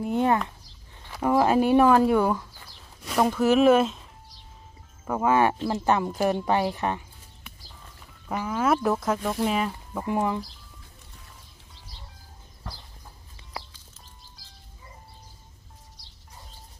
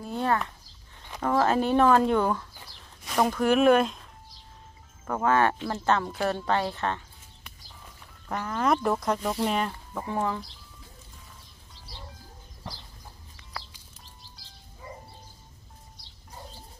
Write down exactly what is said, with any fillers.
นี่อ่ะเพราะว่าอันนี้นอนอยู่ตรงพื้นเลยเพราะว่ามันต่ำเกินไปค่ะปาดดกคักดกเนี่ยดอกม่วง